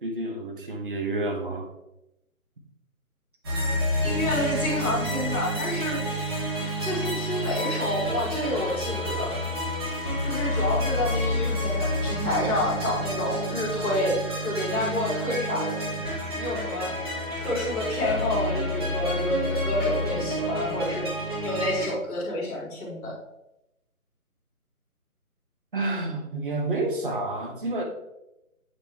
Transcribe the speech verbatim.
最近有什么听音乐吗？音乐是经常听的，但是最近听哪一首，哇，这个我记不得了。就是主要是在那些平平台上找那种日推，就人家给我推啥的。你有什么特殊的偏好吗？就比如说有哪个歌手特别喜欢，或者是你有哪几首歌特别喜欢听的？也没啥，基本